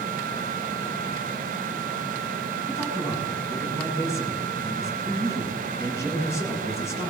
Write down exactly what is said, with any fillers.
We talked about what the plant basic is. Jane herself was a scholar.